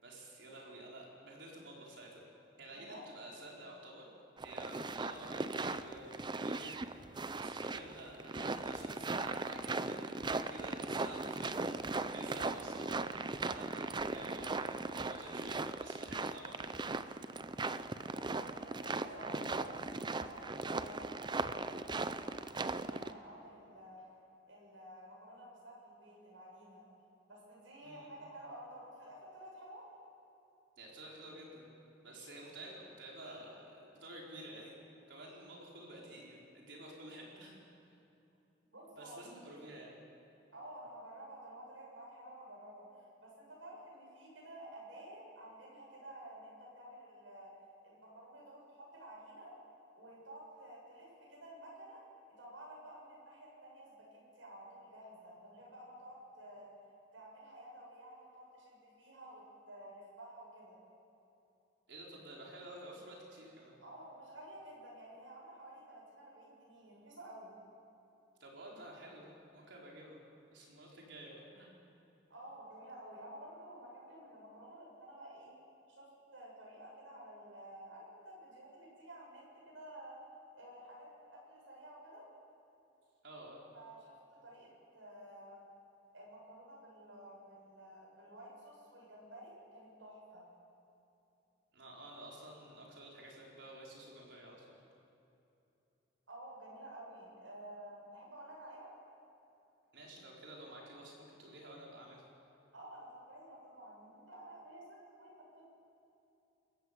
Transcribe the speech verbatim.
بس يا لهوي انا بهدلت المطبخ ساعتها. يعني العجينه بتبقى سهله يعتبر، هي بتبقى طبعا كويسه، بس الفكره انها اسهل سنه كده لسه لسه اصلا. يعني بوظت الشغل بس في حته واحده. ال- المكرونه نفسها في البيت العجينه، بس دي امم حاجه حلوه قوي. طب وفي الاخر طلعت حلوه؟ يعني طلعت حلوه جدا، بس هي متعبه متعبه بدرجه كبيره يعني. وكمان المطبخ كله بقى دقيق، يعني الدقيق بقى في كل حته. بص بس هو لازم تجربيها يعني. اه انا هجربها طالما طلعت معاك حلوه، هجربها. بس انت تعرف ان في كده اداه عاملينها كده، ان انت بتعمل ال- المكرونه يا دوبك تحط العجينه وتقعد ت- تلف كده المكنه، يطلع لك بقى من الناحيه التانية سباكيتي على طول جاهزه، من غير بقى ما تقعد ت- تعملها يدوي يعني، وتقعد تشد فيها وتلفها وكده. ايه ده؟ طب ده يبقى حلو قوي، هيوفر وقت كتير كمان. اه ومش غاليه جدا يعني، هي عامله حوالي تلاتين اربعين جنيه، رخيصه قوي. طب اه ده حلو، ده ممكن ابقى اجيبها بس المرات الجايه بقى. اه جميلة قوي. انا برضو بحب المكرونة، بس انا بقى ايه، شفت طريقة كده على ال عارف انت الفيديوهات اللي بتيجي على النت كده، آه، حاجات اكل سريع وكده. اه فشفت طريقة آه، آه، مكرونة بال بال بالوايت صوص والجمبري، كانت تحفة. انا اه انا اصلا من اكتر الحاجات اللي بحبها وايت صوص وجمبري على طول. اه جميلة قوي. أه تحب اقولك عليها؟ ماشي لو كده، لو معاكي الوصفه ممكن تقوليها وانا ابقى اعملها. اه انا فاكراها طبعا. انت بقى هي سهلة خالص على فكرة.